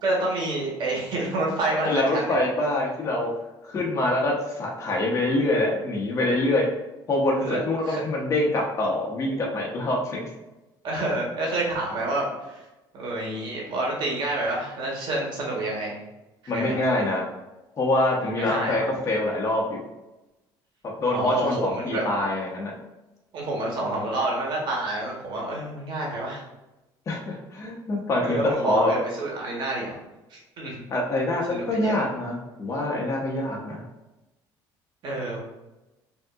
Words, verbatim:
ก็จะต้องมีไอ้รถไฟมาแล้วรถไฟบ้านที่เราขึ้นมาแล้วก็สะไถไปเรื่อยๆแหละหนีไปเรื่อยๆพอวนเสร็จนู่นต้องให้มันเด้งกลับต่อวิ่งกลับมาอีกรอบหนึงเออก็เคยถามไหมว่าเอออย่างนี้บอลตีง่ายไหมวะแล้วสนุกยังไงเคมันยไหมไม่ง่ายนะเพราะว่าถึงเวไม่ลาไปก็ง่ายเหรอเฟลหลายรอบอยู่แบบโดนอ๋อของผฮอชนสองมมันแบบทีตายอะไรอย่างนั้นอ่ะ ของผมมันสองสามรอบแล้วมันก็ตายแล้วผมว่าเออมันง่ายไปวะ ตอนเออนี้ก็ท้อแล้วผมขอเออไปสู้อารีนาดีกว่าอืมแต่ไอ้หน้าก็ก็สนุกกันเยอะยากนะผมว่าไอ้หน้าก็ยากนะเออ